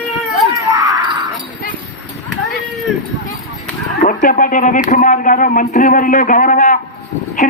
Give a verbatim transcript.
కొత్తపాటి రవికుమార్ గారు మంత్రివర్యులు గౌరవ